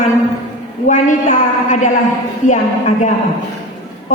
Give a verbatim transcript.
wanita adalah tiang agama.